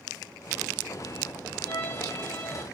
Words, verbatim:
(no speech)